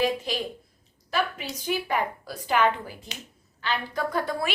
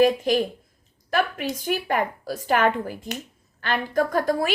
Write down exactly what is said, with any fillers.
थे तब pre start हुई थी, एंड कब खत्म हुई,